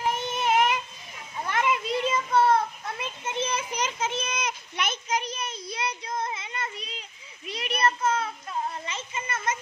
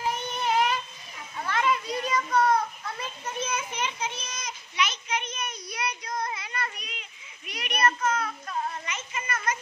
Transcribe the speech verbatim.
हमारे वीडियो को कमेंट करिए, शेयर करिए, लाइक करिए। ये जो है ना वीडियो को लाइक करना मत